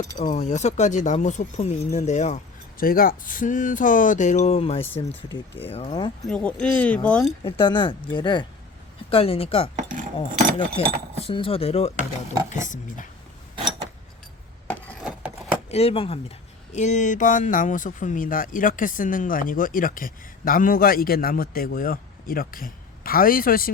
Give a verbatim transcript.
어, 여섯 가지 나무 소품이 있는데요. 저희가 순서대로 말씀드릴게요. 요거 일 번. 자, 일단은 얘를 헷갈리니까 어, 이렇게 순서대로 내려놓겠습니다. 일 번 갑니다. 일 번 나무 소품이다. 이렇게 쓰는 거 아니고 이렇게. 나무가 이게 나무대고요. 이렇게. 바위솔 심